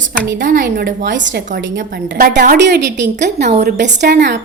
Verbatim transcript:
பண்ணி தான் நான் என்னோட வாய்ஸ் ரெக்கார்டிங்கை பண்ணுறேன். பட் ஆடியோ எடிட்டிங்க்கு நான் ஒரு பெஸ்ட்டான ஆப்